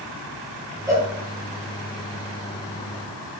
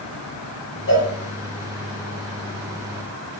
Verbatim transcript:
(no speech)